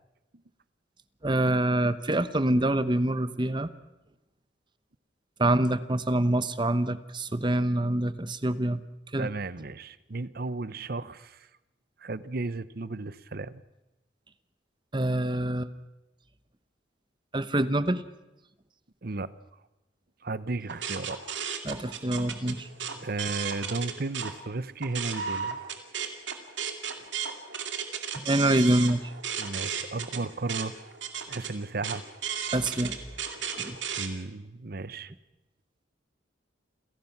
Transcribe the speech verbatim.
آه، في أكتر من دولة بيمر فيها. فعندك مثلا مصر، عندك السودان، عندك أثيوبيا كده. تمام ماشي. مين أول شخص خد جايزة نوبل للسلام؟ آه، ألفريد نوبل. لا، هديك اختيارات. هات اختيارات ماشي. آه دونكن، دوستويفسكي، هنري دونر. هنري دونر. ماشي. أكبر قارة حيث المساحة؟ آسيا. مم، ماشي.